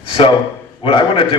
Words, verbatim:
So what I want to do